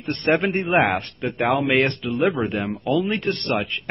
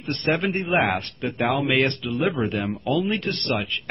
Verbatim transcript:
the seventy last, that thou mayest deliver them only to such